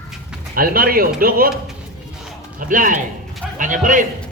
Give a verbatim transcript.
Almario, Dokot, Ablay, kanya pa rin.